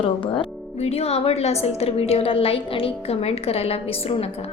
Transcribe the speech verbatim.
बरोबर व्हिडिओ आवडला असेल तर व्हिडिओला लाईक आणि कमेंट करायला विसरू नका।